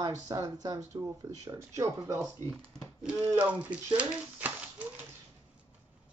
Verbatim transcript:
Sign of the Times duel for the Sharks. Joe Pavelski, lone pictures.